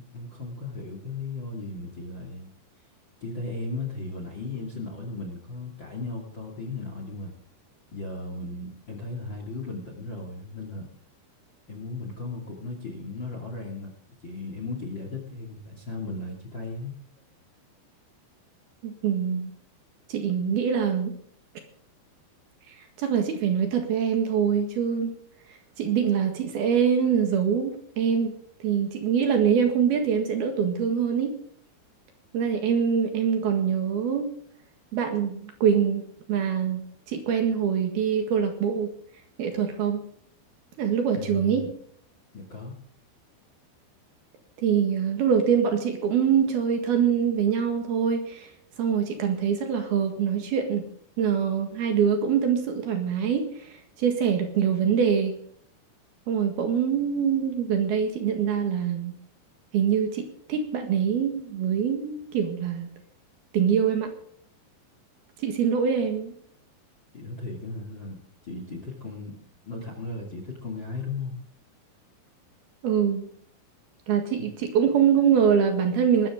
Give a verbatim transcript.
Em không có hiểu cái lý do gì mà chị lại chia tay em á. Thì hồi nãy em xin lỗi là mình có cãi nhau to tiếng này nọ, nhưng mà giờ mình em thấy là hai đứa bình tĩnh rồi, nên là em muốn mình có một cuộc nói chuyện nó rõ ràng. Là chị em muốn chị giải thích cho em tại sao mình lại chia tay ấy. Ừ. Chị nghĩ là chắc là chị phải nói thật với em thôi, chứ chị định là chị sẽ giấu em. Thì chị nghĩ là nếu như em không biết thì em sẽ đỡ tổn thương hơn ý. Ra thì em em còn nhớ bạn Quỳnh mà chị quen hồi đi câu lạc bộ nghệ thuật không? À, lúc ở trường ý. Dạ có. Thì uh, lúc đầu tiên bọn chị cũng chơi thân với nhau thôi. Xong rồi chị cảm thấy rất là hợp, nói chuyện uh, hai đứa cũng tâm sự thoải mái, chia sẻ được nhiều vấn đề. Xong rồi cũng gần đây chị nhận ra là hình như chị thích bạn ấy với kiểu là tình yêu em ạ. Chị xin lỗi em. Chị nói thiệt là chị, chị thích con, nói thẳng ra là chị thích con gái đúng không? Ừ, là chị chị cũng không không ngờ là bản thân mình lại